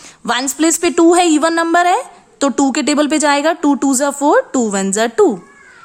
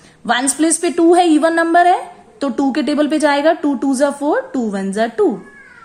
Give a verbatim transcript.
Ones place पे to है, even number है, तो टू के टेबल पे जाएगा, टू टू जा फोर, टू वन जा टू।